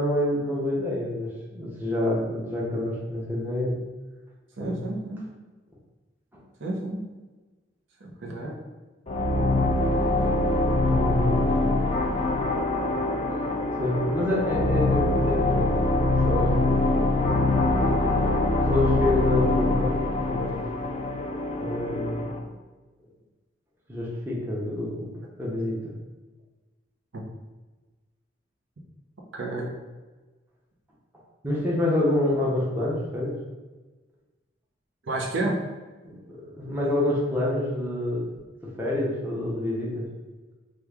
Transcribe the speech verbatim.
É uma boa ideia, mas se já, já acabaste com essa ideia, Sim, sim, sim. Sim, sim. Sim, pois é. sim. Mas é, é, é, é fazer, sei lá, pessoas que ainda eh, justifica o- a visita. Ok. Mas tens mais algum, alguns planos de férias? Mais que é? Mais alguns planos de, de férias ou de visitas?